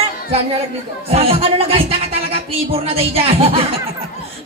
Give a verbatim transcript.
Saan nga nag dito? Saan ka nalagay? Basta ka talaga, flavor na tayo dyan.